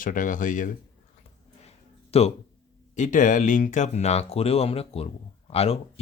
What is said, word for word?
একশো টাকা হয়ে যাবে। তো এটা লিঙ্ক আপ না করেও আমরা করব, আরও